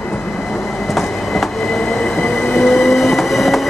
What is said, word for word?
(no speech)